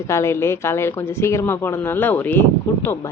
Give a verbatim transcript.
காலையிலே காலையில் கொஞ்சம் சீக்கிரமாக போனதுனால ஒரே கூட்டம்.